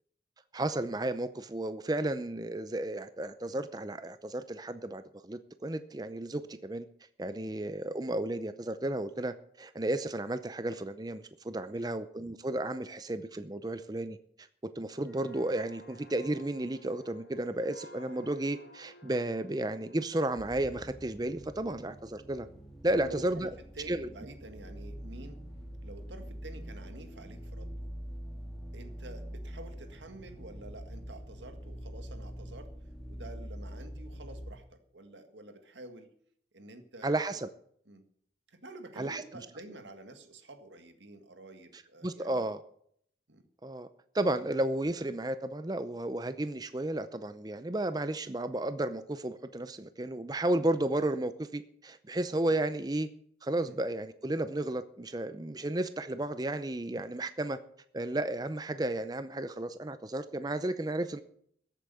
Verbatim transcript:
حصل معايا موقف و وفعلًا ز اعت اعتذرت على اعتذرت لحد بعد ما غلطت، وكانت يعني لزوجتي كمان، يعني أم أولادي، اعتذرت لها وقُلت لها: "أنا آسف أنا عملت الحاجة الفلانية مش المفروض أعملها، وكان المفروض أعمل حسابِك في الموضوع الفلاني، كنت المفروض برضه يعني يكون في تقدير منّي ليكِ أكتر من كده، أنا بآسف أنا الموضوع جِه ب ب يعني جِه بسرعة معايا ما خدتش بالي." فطبعًا اعتذرت لها. لأ طب الاعتذار ده والطرف التاني شامل كمان. بعيدًا يعني مين لو الطرف التاني كان عنيف عليك في رَدُّه، أنت بتحاول تتحمّل والّا لأ، أنت اعتذرت وخلاص أنا اعتذرت وده اللي ما عندي وخلاص براحتك، والّا والّا بتحاول إن أنت على حسب، إمم. لأ، أنا على باتكلّم حسب دايمًا الشخص. دايمًا على ناس أصحاب قريبين، قرايب آآ بُص يعني آه. إمم. آه، طبعًا لو يفرق معايا طبعًا لأ، وه وهاجمني شوية لأ طبعًا، يعني ب معلش ب باقدّر موقفه وباحُط نفسي مكانه، وباحاول برضه أبرر موقفي، بحيث هو يعني إيه، خلاص إمم. بقى يعني كلّنا بنغلط، مش ه مش هنفتح لبعض يعني يعني محكمة، لأ أهم حاجة يعني أهم حاجة خلاص أنا اعتذرت، مع ذلك أنا عرفت